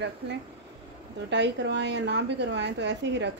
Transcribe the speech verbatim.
रख लें। तो टाई करवाएं या ना भी करवाएं तो ऐसे ही रख